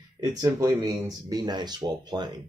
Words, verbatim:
It simply means be nice while playing.